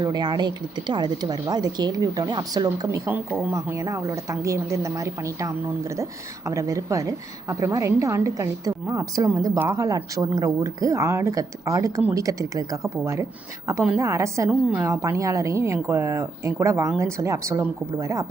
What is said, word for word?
அவளுடைய ஆடையை கிழித்துட்டு அழுதுட்டு வருவாள். இதை கேள்வி விட்டோடனே அப்சலோமுக்கு மிகவும் கோபமாகும். ஏன்னா அவளோட தங்கையை வந்து இந்த மாதிரி பண்ணிட்டாங்கணுங்கிறது அவரை வெறுப்பார். அப்புறமா ரெண்டு ஆண்டு கழித்துமா அப்சலோம் வந்து பாகால் அட்சோருங்கிற ஊருக்கு ஆடு கத்து ஆடுக்கு முடி கத்திரிக்கிறதுக்காக போவார். அப்போ வந்து அரசனும் பணியாளரையும் என் என் கூட வாங்கன்னு சொல்லி அப்சலோம் கூப்பிடுவார். அப்போ